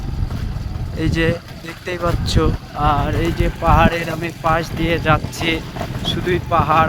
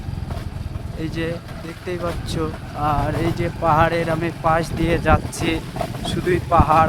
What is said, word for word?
এই যে দেখতেই পাচ্ছ, আর এই যে পাহাড়ের আমি পাশ দিয়ে যাচ্ছি, শুধুই পাহাড়।